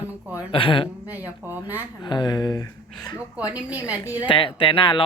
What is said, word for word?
มังกรแม่อย่าพร้อมนะเออยกก่อนนิ่มๆแม่ดีแล้วแต่แต่หน้า